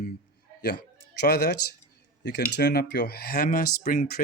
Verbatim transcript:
Yeah, try that. You can turn up your hammer spring press.